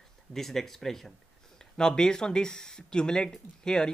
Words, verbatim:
This is the expression. Now based on this cumulative here